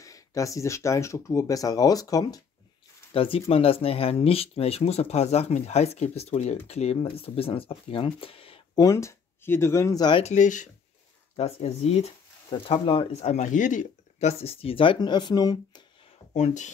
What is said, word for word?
dass diese Steinstruktur besser rauskommt. Da sieht man das nachher nicht mehr. Ich muss ein paar Sachen mit Heißklebpistole kleben. Das ist so ein bisschen alles abgegangen. Und hier drin seitlich, dass ihr seht, der Tabler ist einmal hier, die, das ist die Seitenöffnung. Und